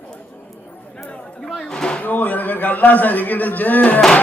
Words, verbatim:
எனக்கு கல்லா சரிக்கிடுச்சு.